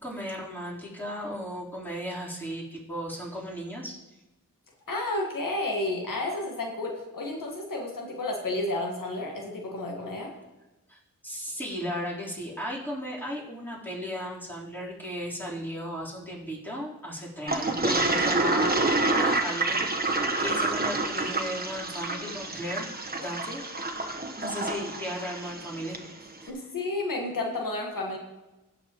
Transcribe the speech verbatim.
Comedia romántica o comedias así, tipo, son como niños. Ah, ok. Ah, esas están cool. Oye, entonces, ¿te gustan tipo las pelis de Adam Sandler? Ese tipo como de comedia. Sí, la verdad que sí. Hay, come- hay una peli de Adam Sandler que salió hace un tiempito, hace tres años creo que se llama Modern Family, que es una actriz de Modern Family con Claire Dunphy. No sé si llegaste a ver Modern Family. Sí, me encanta Modern Family.